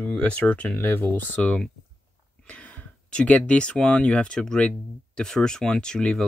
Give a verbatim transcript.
to a certain level. So to get this one, you have to upgrade the first one to level